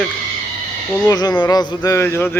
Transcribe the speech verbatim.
Положено раз у дев'ять годин.